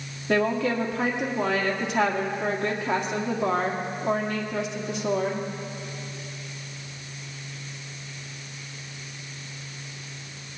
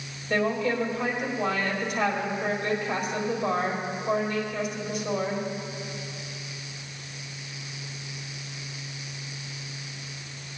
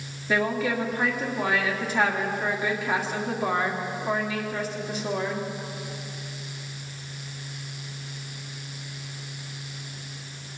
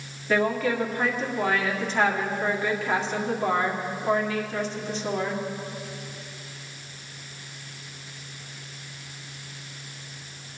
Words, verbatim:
They won't give a pint of wine at the tavern for a good cast of the bar, or a knee thrust at the sore.